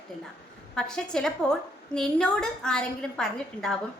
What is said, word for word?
പറ്റില്ല. പക്ഷെ ചിലപ്പോൾ നിന്നോട് ആരെങ്കിലും പറഞ്ഞിട്ടുണ്ടാകും,